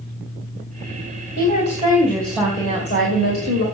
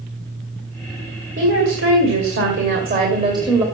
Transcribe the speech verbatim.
Ignorant strangers stalking outside when those two